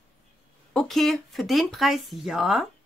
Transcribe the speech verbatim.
Okay, für den Preis ja.